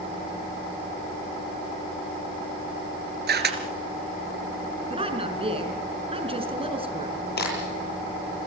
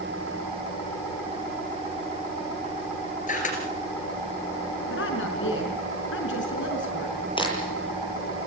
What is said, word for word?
But I'm not big. I'm just a little squirrel.